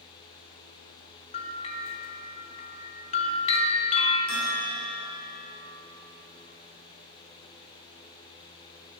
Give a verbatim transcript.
(no speech)